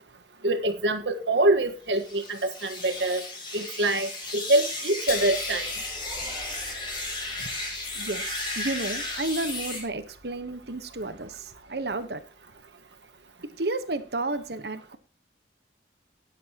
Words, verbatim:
Your example always help me understand better. It's like we help each other shine. Yes, you know, I learn more by explaining things to others. I love that. It clears my thoughts and add